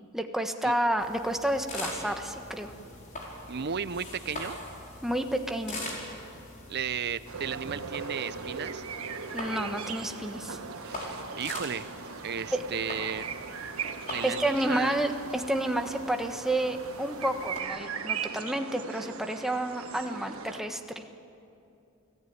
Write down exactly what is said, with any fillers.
Le cuesta, le cuesta desplazarse, creo. ¿Muy, muy pequeño? Muy pequeño. Le, ¿El animal tiene espinas? No, no tiene espinas. Híjole, este... Este animal, este animal se parece un poco, no, no totalmente, pero se parece a un animal terrestre.